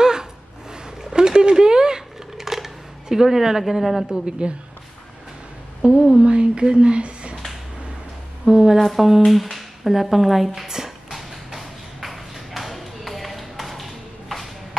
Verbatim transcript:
Ang tindi. Siguro nilalagyan nila ng tubig yan. Oh my goodness. Oh, wala pang, wala pang light.